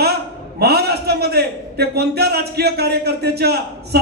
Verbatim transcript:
महाराष्ट्रामध्ये ते कोणत्या राजकीय कार्यकर्त्याच्या